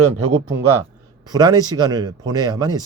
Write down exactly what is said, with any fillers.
배고픔과 불안의 시간을 보내야만 했습니다.